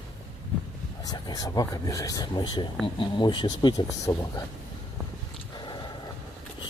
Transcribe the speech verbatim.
Всякая собака бежит. Мой еще, мой еще спыток собака.